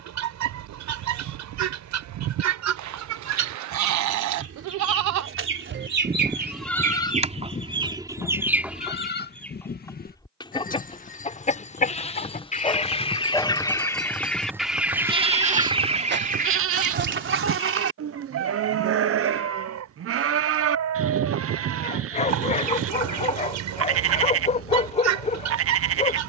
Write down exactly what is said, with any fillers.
(no speech)